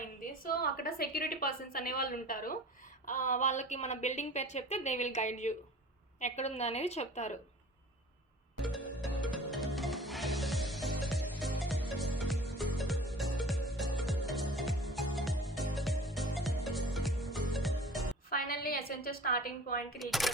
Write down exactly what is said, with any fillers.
అయింది. సో అక్కడ security persons అనే వాళ్ళు ఉంటారు. వాళ్ళకి మన బిల్డింగ్ పేరు చెప్తే దే విల్ గైడ్ యూ, ఎక్కడుంది అనేది చెప్తారు. ఫైనల్లీ ఎసెన్షియల్ స్టార్టింగ్ పాయింట్కి రీచ్